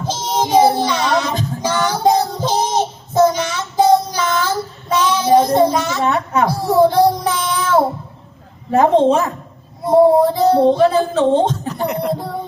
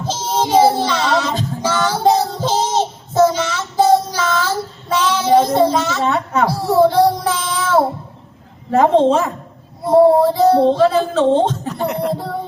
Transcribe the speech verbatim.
พี่ดึงหลานน้องดึงพี่สุนัขดึงน้องแมวดึงสุนัขหมูดึงแมวแล้วหมูอ่ะหมูดึงหมูก็ดึงหนูหมูดึง